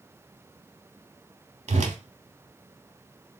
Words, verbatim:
(no speech)